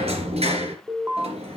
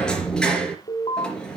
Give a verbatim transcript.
(no speech)